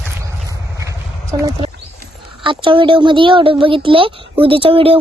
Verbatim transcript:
चला तर आजच्या व्हिडिओ मध्ये एवढं बघितले. उद्याच्या व्हिडिओ